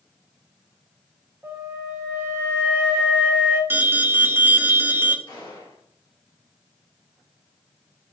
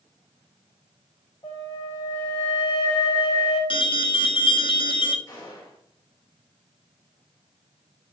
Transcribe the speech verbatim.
(no speech)